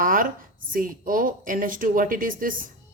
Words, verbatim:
R C O N H two. What it is this?